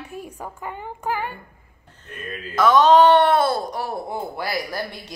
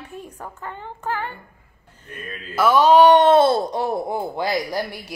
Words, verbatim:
piece. Okay, okay. There it is. Oh, oh, oh, wait. Let me get